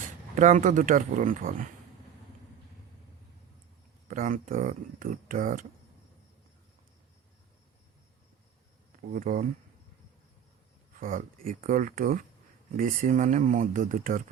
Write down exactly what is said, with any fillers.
প্রান্ত দুটার পূরণফল, প্রান্ত দুটার পূরণফল ইকুয়াল টু বিসি মানে মধ্য দুটার